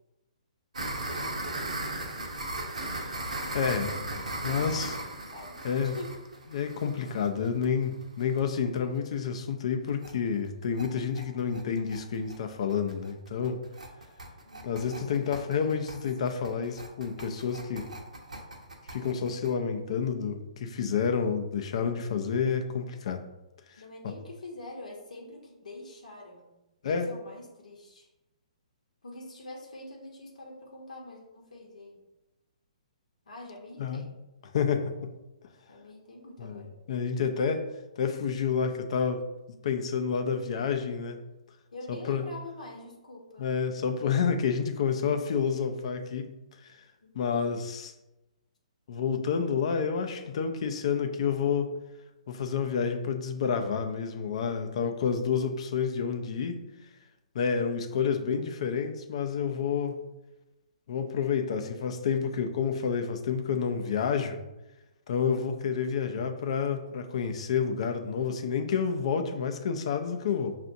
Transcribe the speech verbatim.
É, mas é, é complicado. Eu nem, nem gosto de entrar muito nesse assunto aí, porque tem muita gente que não entende isso que a gente tá falando, né? Então, às vezes tu tentar, realmente tu tentar falar isso com pessoas que ficam só se lamentando do que fizeram ou deixaram de fazer é complicado. Não é nem o que fizeram, é sempre o que deixaram. Esse é o É, mais triste. Porque se tivesse feito, ainda tinha história pra contar, mas não fez. E aí? Ah, já me irritei. é. Já me irritei muito agora. É, a gente até, até fugiu lá, que eu tava pensando lá da viagem, né? Eu Só nem pra, lembrava mais, desculpa. é, só pra, que a gente começou a filosofar aqui. Mas, voltando lá, eu acho então que esse ano aqui eu vou, vou fazer uma viagem para desbravar mesmo lá. Eu tava com as duas opções de onde ir, né? Eram escolhas bem diferentes, mas eu vou, vou aproveitar. Assim, faz tempo que, como eu falei, faz tempo que eu não viajo. Então eu vou querer viajar para para conhecer lugar novo, assim, nem que eu volte mais cansado do que eu vou.